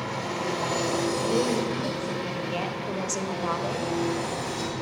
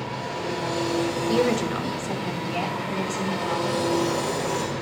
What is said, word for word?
Di original, said Henriette, producing her novel.